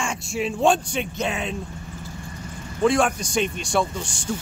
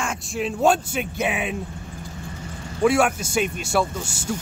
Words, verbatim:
Action once again. What do you have to say for yourself, those stupid